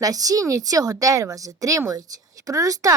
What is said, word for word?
Насіння цього дерева затримується і проростає